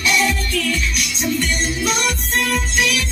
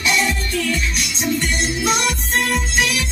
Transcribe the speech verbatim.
(no speech)